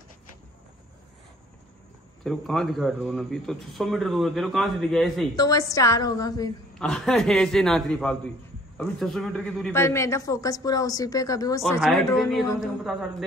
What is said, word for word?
तेरे को कहाँ दिखा ड्रोन? अभी तो छह सौ मीटर दूर है, तेरे को कहाँ से दिखा? ऐसे ही तो वो स्टार होगा फिर। ऐसे नाच रही फालतू ही, अभी छह सौ मीटर की दूरी पर मेरा फोकस पूरा उसी पे, कभी वो सच में ड्रोन हुआ तो